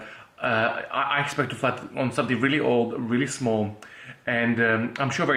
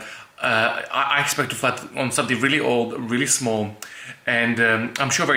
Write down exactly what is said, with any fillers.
uh, I expect to fly on something really old, really small, and um, I'm sure very